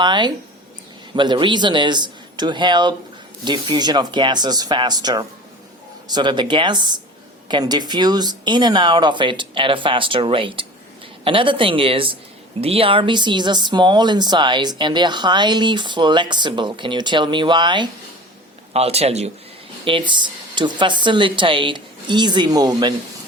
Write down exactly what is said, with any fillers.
Why? Well, the reason is to help diffusion of gases faster, so that the gas can diffuse in and out of it at a faster rate. Another thing is, the R B Cs are small in size and they are highly flexible. Can you tell me why? I'll tell you. It's to facilitate easy movement